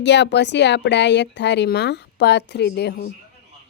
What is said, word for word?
ગયા પછી આપણે આ એક થાળીમાં પાથરી દેવું।